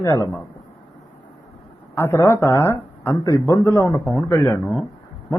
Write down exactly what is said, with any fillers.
మాకు ఆ తర్వాత అంత ఇబ్బందుల్లో ఉన్న పవన్ కళ్యాణ్